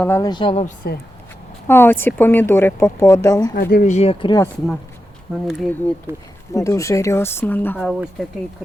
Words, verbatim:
Але лежало все. А оці помідори попадали. А дивись, як рясно. Вони бідні тут. Бачиш? Дуже рясно, да. А ось такий